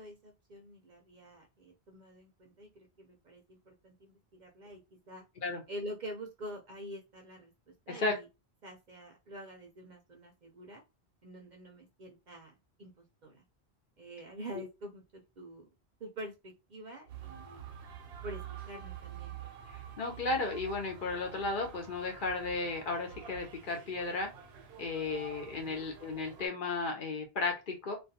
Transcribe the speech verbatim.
esa opción ni la había, eh, tomado en cuenta, y creo que me parece importante investigarla, y quizá, Claro. en lo que busco, ahí está la respuesta, Exacto. y quizás sea lo haga desde una zona segura, en donde no me sienta impostora. Eh, Sí. agradezco mucho tu tu perspectiva y por escucharme también. No, claro, y bueno, y por el otro lado, pues no dejar de, ahora sí que de picar piedra, eh, en el en el tema, eh, práctico,